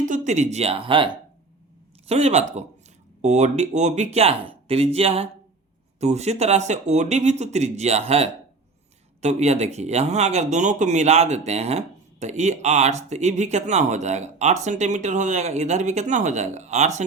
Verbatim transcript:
तो त्रिज्या है, समझे बात को। ओडी ओ बी क्या है, त्रिज्या है, तो उसी तरह से ओडी भी तो त्रिज्या है। तो यह देखिए यहाँ अगर दोनों को मिला देते हैं तो ये आठ, तो ये भी कितना हो जाएगा, आठ सेंटीमीटर हो जाएगा, इधर भी कितना हो जाएगा, आठ